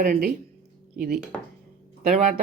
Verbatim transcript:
అండి ఇది. తర్వాత